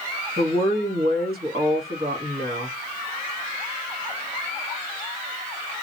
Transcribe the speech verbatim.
Her worrying ways were all forgotten now.